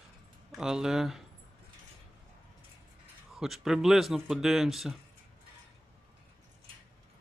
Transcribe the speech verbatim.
Але хоч приблизно подивимося,